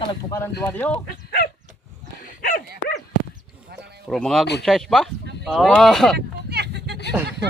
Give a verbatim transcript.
Nagpukanan dua diyo. Pero mga good size ba? Oo.